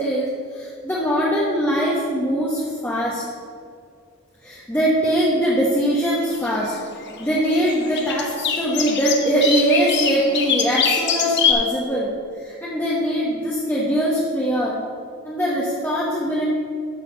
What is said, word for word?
is the modern life moves fast. They take the decisions fast. They need the tasks to be done ASAP as soon as possible. And they need the schedules prior. And the responsibility